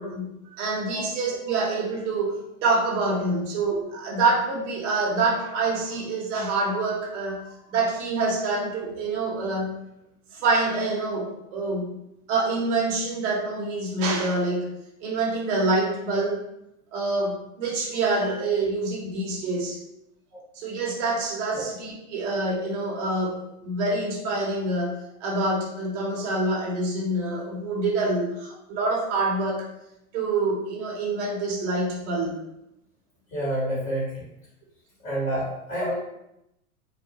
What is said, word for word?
and these days we are able to talk about him. So uh, that would be uh, that I see is the hard work uh, that he has done to you know uh, find uh, you know uh, uh, invention that no he's made, uh, like inventing the light bulb, uh, which we are uh, using these days. So yes, that's that's really uh, you know uh, very inspiring uh, about uh, Thomas Alva Edison, uh, who did a l- lot of hard work to you know invent this light bulb. Yeah, definitely. And uh, I